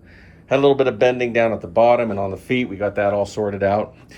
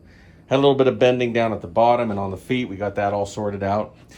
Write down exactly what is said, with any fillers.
Had a little bit of bending down at the bottom and on the feet. We got that all sorted out.